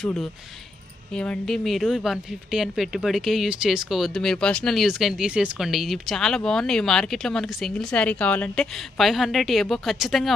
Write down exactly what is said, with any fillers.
చూడు ఏమండి మీరు వన్ ఫిఫ్టీ అని పెట్టుబడికే యూజ్ చేసుకోవద్దు, మీరు పర్సనల్ యూజ్ కానీ తీసేసుకోండి. ఇది చాలా బాగున్నాయి. మార్కెట్లో మనకు సింగిల్ శారీ కావాలంటే ఫైవ్ హండ్రెడ్ ఏబో ఖచ్చితంగా